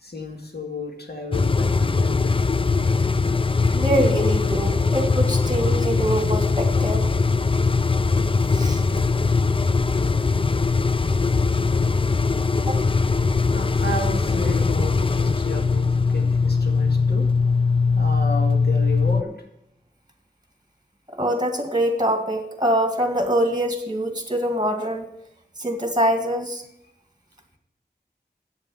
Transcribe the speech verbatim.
seems so travel by They really do. It puts things into perspective. Uh, I was reading about the history of musical instruments too. Uh, they are evolved. Oh, that's a great topic. Uh, from the earliest flutes to the modern synthesizers.